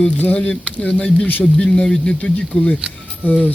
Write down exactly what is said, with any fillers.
Взагалі найбільша біль навіть не тоді, коли